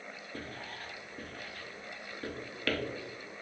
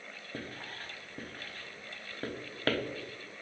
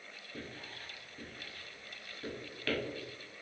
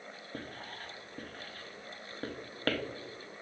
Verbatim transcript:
(no speech)